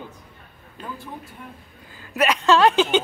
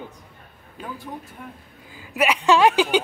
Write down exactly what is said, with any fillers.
No, talk to her.